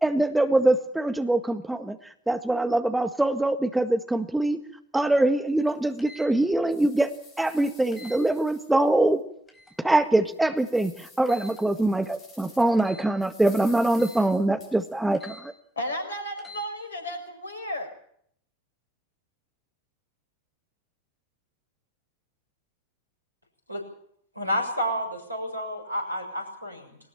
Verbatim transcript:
and that there was a spiritual component. That's what I love about sozo, because it's complete, utter. You don't just get your healing, you get everything, deliverance, the whole package, everything. All right, I'm gonna close my mic. My phone icon up there, but I'm not on the phone. That's just the icon. And I'm not on the phone either. That's weird. Look, when I saw the sozo, I, I, I screamed.